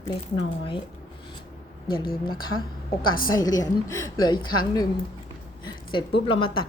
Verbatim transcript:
เล็กน้อยอย่าลืมนะคะโอกาสใส่เหรียญเหลืออีกครั้งหนึ่งเสร็จปุ๊บเรามาตัด